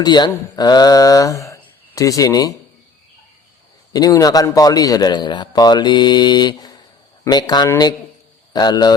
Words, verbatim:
Kemudian uh, di sini ini menggunakan poli, saudara-saudara, poli mekanik. Kalau